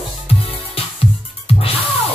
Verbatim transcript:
(no speech)